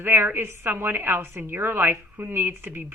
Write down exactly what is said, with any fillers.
There is someone else in your life who needs to be